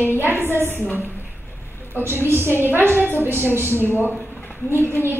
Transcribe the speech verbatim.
Jak ze snu. Oczywiście nieważne, co by się śniło, nigdy nie